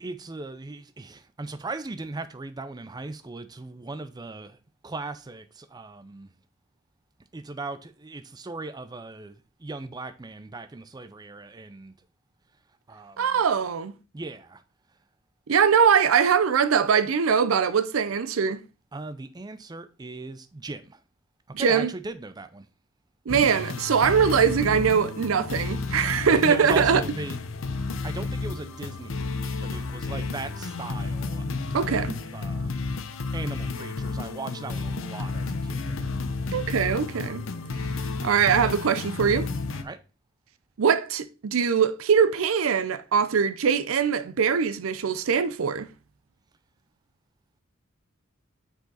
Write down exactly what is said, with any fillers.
it's a. He, he, I'm surprised you didn't have to read that one in high school. It's one of the classics. Um, it's about. It's the story of a young black man back in the slavery era, and. Um, oh. Yeah. Yeah. No, I I haven't read that, but I do know about it. What's the answer? Uh, the answer is Jim. Okay, Jim? I actually did know that one. Man, so I'm realizing I know nothing. Also, the, I don't think it was a Disney movie, but it was like that style. Okay. Of, uh, animal creatures. I watched that one a lot as a kid. Okay, okay. Alright, I have a question for you. Alright. What do Peter Pan author J M Barrie's initials stand for?